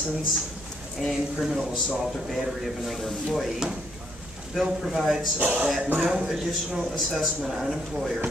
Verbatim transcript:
and criminal assault or battery of another employee. The bill provides that no additional assessment on employer